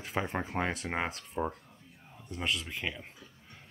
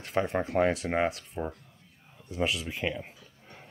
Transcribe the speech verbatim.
fight for my clients and ask for as much as we can.